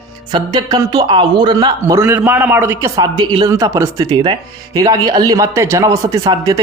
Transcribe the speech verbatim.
ಸದ್ಯಕ್ಕಂತೂ ಆ ಊರನ್ನು ಮರುನಿರ್ಮಾಣ ಮಾಡೋದಕ್ಕೆ ಸಾಧ್ಯ ಇಲ್ಲದಂಥ ಪರಿಸ್ಥಿತಿ ಇದೆ. ಹೀಗಾಗಿ ಅಲ್ಲಿ ಮತ್ತೆ ಜನವಸತಿ ಸಾಧ್ಯತೆ